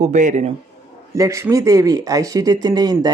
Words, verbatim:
കുബേരനും. Lakshmi Devi ഐശ്വര്യത്തിൻ്റെയും